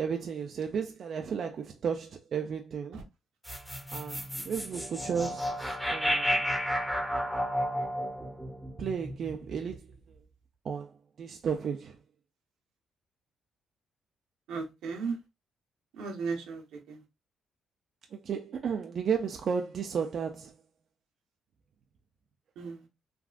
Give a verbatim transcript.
everything you said. Basically, I feel like we've touched everything. And maybe we could just um, play a game a little on this topic. Okay. What's the name of the game? Okay, the game is called This or That. Mm.